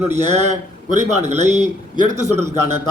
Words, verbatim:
குறைபாடுகளை எடுத்து சொல்றதுக்கான